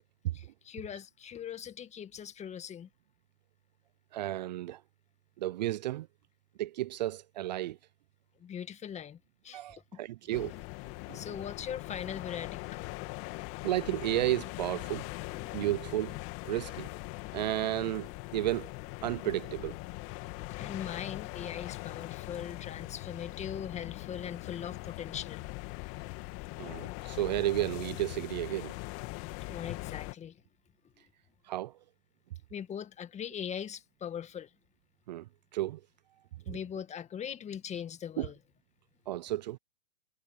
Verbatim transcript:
Curios- curiosity keeps us progressing. And the wisdom that keeps us alive. Beautiful line. Thank you. So, what's your final verdict? Well, I think A I is powerful, useful, risky, and even unpredictable. And mine, A I is powerful, transformative, helpful, and full of potential. So here again, we disagree again. Not exactly. How? We both agree A I is powerful. Hmm. True. We both agree it will change the world. Also true.